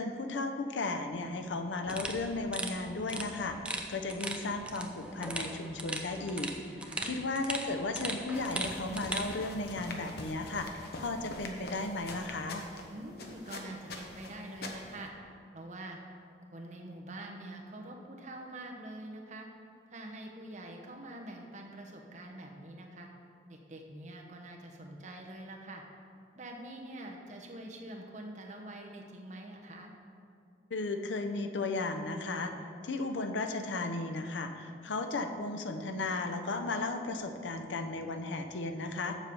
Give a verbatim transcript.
ผู้เฒ่าผู้แก่เนี่ยให้เขามาเล่าเรื่องในวันงานด้วยนะคะก็จะยิ่งสร้างความผูกพันในชุมชนได้อีกที่ว่าถ้าเกิดว่าเชิญผู้ใหญ่ให้เขามาเล่าเรื่องในงานแบบนี้ค่ะพอจะเป็นไปได้ไหมล่ะคะก็น่าจะเป็นไปได้เลยนะคะเพราะว่าคนในหมู่บ้านเนี่ยเคารพผู้เฒ่ามากเลยนะคะถ้าให้ผู้ใหญ่เข้ามาแบ่งปันประสบการณ์แบบนี้นะคะเด็กๆเนี่ยก็น่าจะสนใจเลยล่ะค่ะแบบนี้เนี่ยจะช่วยเชื่อมคนแต่ละวัยได้จริงไหมอะคะคือเคยมีตัวอย่างนะคะที่อุบลราชธานีนะคะเขาจัดวงสนทนาแล้วก็มาเล่าประสบการณ์กันในวันแห่เทียนนะคะ